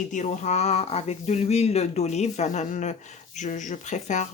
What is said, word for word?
des roha avec de l'huile d'olive. Je, je préfère